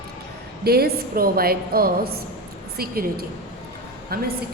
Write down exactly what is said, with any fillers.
This provide us security. हमें